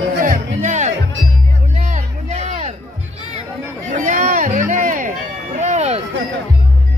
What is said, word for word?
Munyar, munyar, munyar, munyar ini terus.